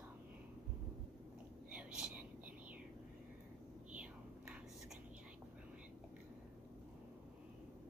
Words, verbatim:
lotion in here. Ew, now this is gonna be like ruined.